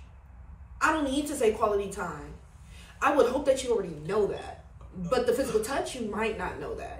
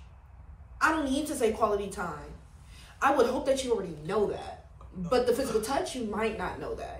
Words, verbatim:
I don't need to say quality time. I would hope that you already know that. But the physical touch, you might not know that.